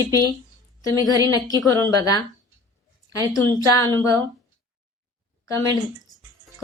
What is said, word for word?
recipe तुम्ही घरी नक्की करून बघा आणि तुमचा अनुभव कमेंट